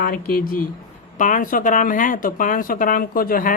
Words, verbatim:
चार के जी। पाँच सौ ग्राम है तो पाँच सौ ग्राम को जो है